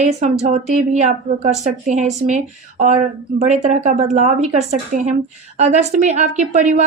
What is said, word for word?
समझौते भी आप कर सकते हैं इसमें और बड़े तरह का बदलाव भी कर सकते हैं। अगस्त में आपके परिवार